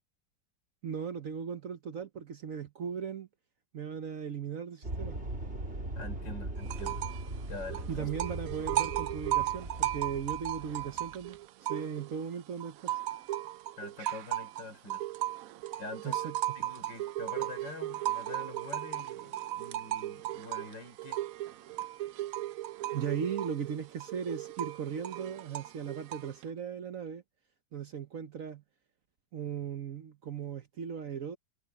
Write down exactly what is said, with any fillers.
No, no tengo control total porque si me descubren me van a eliminar del sistema. Ah, entiendo, entiendo. Ya, dale, Y entonces. también van a poder dar con tu ubicación porque yo tengo tu ubicación también. Sé en todo momento dónde estás. Claro, está todo conectado al final. Ya, entonces Perfecto. tengo que escapar de acá, matar a los guardias y, y, y bueno, y de ahí que... Y ahí lo que tienes que hacer es ir corriendo hacia la parte trasera de la nave donde se encuentra un como estilo aeródromo